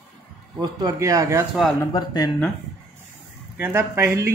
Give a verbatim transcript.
उस तो अगे आ गया सवाल नंबर तीन, कहता पहली